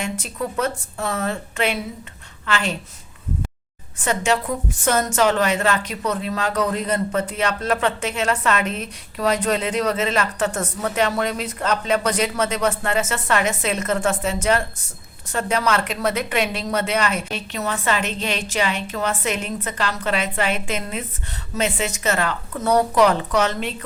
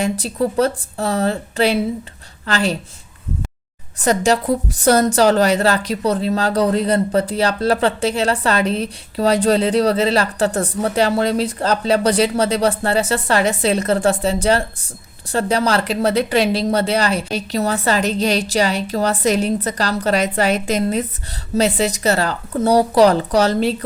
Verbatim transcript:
यांची खूपच ट्रेंड आहे. सध्या खूप सण चालू आहेत, राखी पौर्णिमा, गौरी गणपती. आपल्याला प्रत्येकाला साडी किंवा ज्वेलरी वगैरे लागतातच. मग त्यामुळे मी आपल्या बजेटमध्ये बसणाऱ्या अशा साड्या सेल करत असते ज्या सध्या मार्केटमध्ये ट्रेंडिंगमध्ये आहे. एक किंवा साडी घ्यायची आहे किंवा सेलिंगचं काम करायचं आहे, त्यांनीच मेसेज करा. नो कॉल कॉल मी